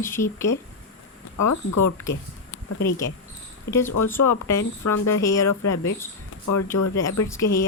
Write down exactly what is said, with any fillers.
sheep के और goat के, बकरी के. It is also obtained from the hair of rabbits, और जो rabbits के hair